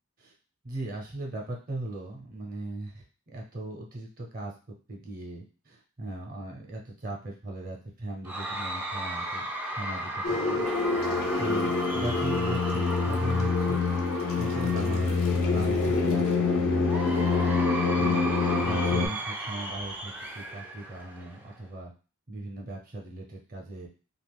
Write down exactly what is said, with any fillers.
জি, আসলে ব্যাপারটা হলো মানে এত অতিরিক্ত কাজ করতে গিয়ে আ অ এত চাপের ফলে দেখা যাচ্ছে ফ্যামিলিকে কিন্তু অনেক সময় আমাকে সময় দিতে পারি না। তো যার জন্য কি হচ্ছে এটা দিয়ে কিন্তু প্রতিদিন আমার বাড়িতে চলে আসা এবং দেখা যাচ্ছে আমি সবসময় বাইরে থাকতেছি চাকরির কারণে অথবা বিভিন্ন ব্যবসা রিলেটেড কাজে।